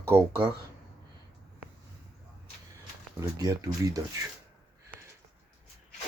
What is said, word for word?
kołkach, ale G tu widać.